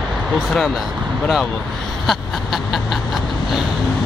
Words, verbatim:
Ochrona, brawo.